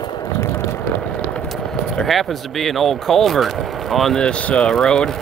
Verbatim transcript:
There happens to be an old culvert on this uh, road,